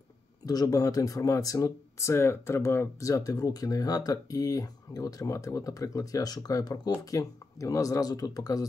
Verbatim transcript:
дуже багато інформації. Ну, це треба взяти в руки навігатор і його тримати. От, наприклад, я шукаю парковки, і у нас зразу тут показується